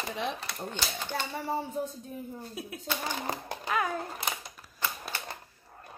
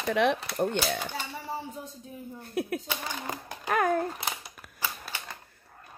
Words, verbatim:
it up. Oh, yeah. Yeah, my mom's also doing her own. So, hi, Mom. Hi.